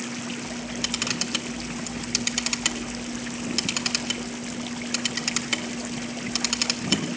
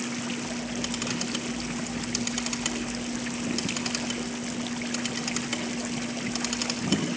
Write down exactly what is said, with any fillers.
(no speech)